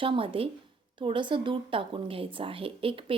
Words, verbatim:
त्यामध्ये थोडंसं दूध टाकून घ्यायचं आहे. एक पे